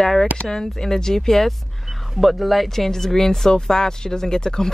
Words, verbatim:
directions in the G P S, but the light changes green so fast she doesn't get to complete